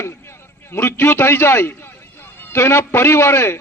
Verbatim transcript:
મૃત્યુ થઈ જાય તો એના પરિવારે